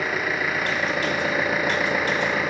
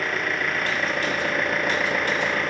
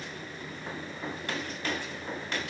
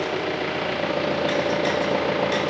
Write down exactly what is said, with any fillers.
(no speech)